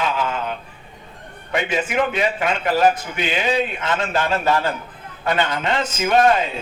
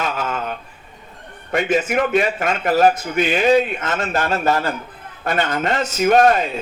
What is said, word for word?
ભાઈ બેસી રહો બે ત્રણ કલાક સુધી એ આનંદ આનંદ આનંદ અને આના સિવાય